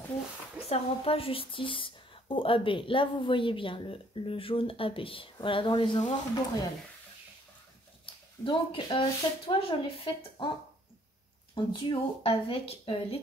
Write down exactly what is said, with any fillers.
trouve que ça rend pas justice au A B. Là, vous voyez bien le, le jaune A B. Voilà, dans les aurores boréales. Donc, euh, cette toile, je l'ai faite en, en duo avec euh, les